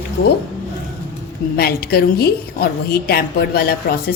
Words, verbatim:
को मेल्ट करूँगी और वही टेम्पर्ड वाला प्रोसेस